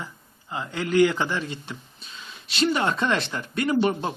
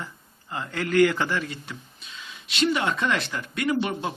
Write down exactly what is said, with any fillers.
elliye kadar gittim. Şimdi arkadaşlar benim bu, bak